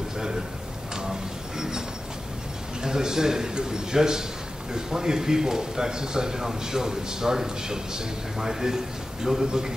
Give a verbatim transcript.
better. Um, as I said, if it was just, there's plenty of people, in fact, since I've been on the show, that started the show at the same time I did, real good looking